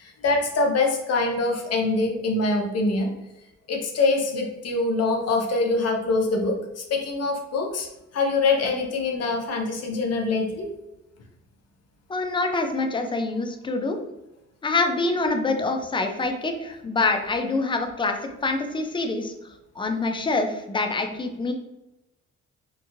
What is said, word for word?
That's the best kind of ending, in my opinion. It stays with you long after you have closed the book. Speaking of books, have you read anything in the fantasy genre lately? Uh, not as much as I used to do. I have been on a bit of sci fi kick, but I do have a classic fantasy series on my shelf that I keep me